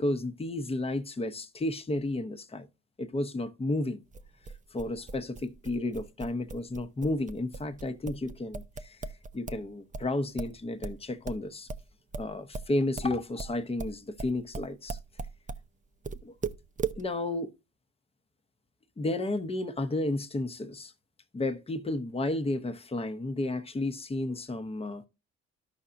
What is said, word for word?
because these lights were stationary in the sky. It was not moving for a specific period of time. It was not moving. In fact, I think you can you can browse the internet and check on this. Uh, famous U F O sighting is the Phoenix lights. Now, there have been other instances where people, while they were flying, they actually seen some uh,